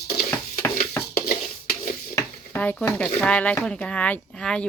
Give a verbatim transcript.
หลายคนก็ขายหลายคนก็หาหาอยู่